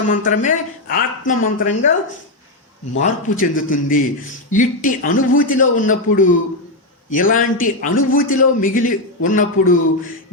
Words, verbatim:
మంత్రమే ఆత్మ మంత్రంగా మార్పు చెందుతుంది. ఇట్టి అనుభూతిలో ఉన్నప్పుడు, ఇలాంటి అనుభూతిలో మిగిలి ఉన్నప్పుడు